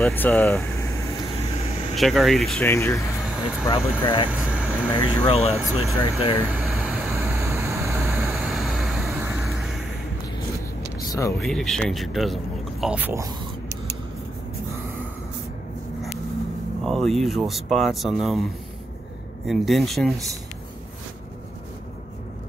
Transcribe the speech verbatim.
Let's uh, check our heat exchanger. It's probably cracked. And there's your rollout switch right there. So, heat exchanger doesn't look awful. All the usual spots on them indentions.